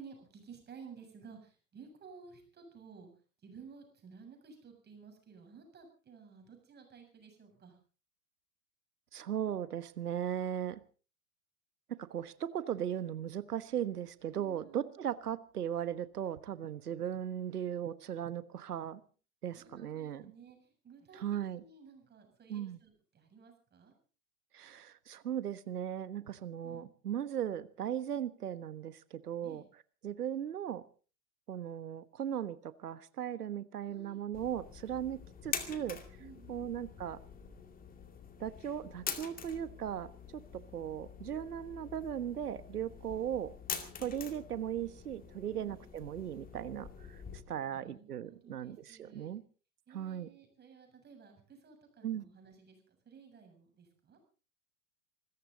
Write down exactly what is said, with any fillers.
にお聞きしたいんですが、流行を追う人と自分を貫く人って言いますけど、あなたってはどっちのタイプでしょうか？そうですね。なんかこう一言で言うの難しいんですけど、どちらかって言われると、多分自分流を貫く派ですかそうですね。ね。具体的はい。になんかそういうエピうん。ソードってありますか？そうですね。なんかそうん。の、まず大前提なんですけど、ええ。自分のこの好みとかスタイルみたいなものを貫きつつ、うん。こうなんか妥協妥協というか、ちょっとこう柔軟な部分で流行を取り入れてもいいし、取り入れなくてもいいみたいなスタイなるほルなんでどです。すよね。はい。ええ、それは例えば服装とかのおうん。話ですか？それ以外もですか？